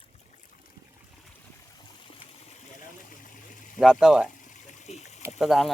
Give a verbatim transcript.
जाता हुआ आता